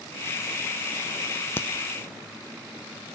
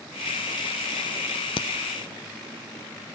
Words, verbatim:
(no speech)